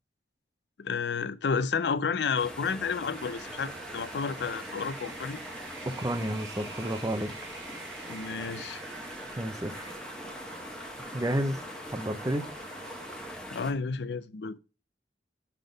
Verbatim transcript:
آه، طب استنى، اوكرانيا اوكرانيا تقريبا اكبر، بس مش عارف ده معتبر ت- في اوروبا اوكرانيا. أوكرانيا بالظبط، برافو عليك. ماشي. اتنين صفر. جاهز؟ حضرت لي. اه يا باشا جاهز بجد.